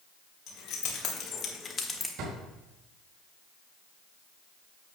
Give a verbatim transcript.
(no speech)